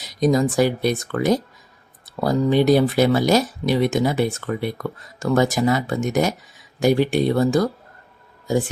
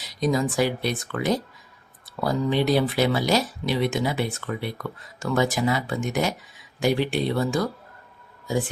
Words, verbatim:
ಇನ್ನೊಂದು ಸೈಡ್ ಬೇಯಿಸ್ಕೊಳ್ಳಿ. ಒಂದು ಮೀಡಿಯಮ್ ಫ್ಲೇಮಲ್ಲೇ ನೀವು ಇದನ್ನು ಬೇಯಿಸ್ಕೊಳ್ಬೇಕು. ತುಂಬ ಚೆನ್ನಾಗಿ ಬಂದಿದೆ. ದಯವಿಟ್ಟು ಈ ಒಂದು ರೆಸಿಪಿ